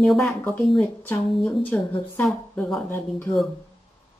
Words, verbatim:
Nếu bạn có kinh nguyệt trong những trường hợp sau được gọi là bình thường: